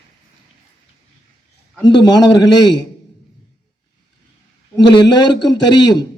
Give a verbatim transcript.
அன்பு மாணவர்களே, உங்கள் எல்லோருக்கும் தெரியும்